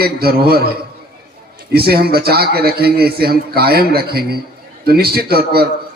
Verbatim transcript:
एक धरोहर है, इसे हम बचा के रखेंगे, इसे हम कायम रखेंगे तो निश्चित तौर पर